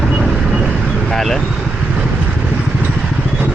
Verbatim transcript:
आलं